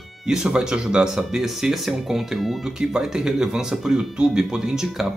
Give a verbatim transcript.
Isso vai te ajudar a saber se esse é um conteúdo que vai ter relevância para o YouTube poder indicar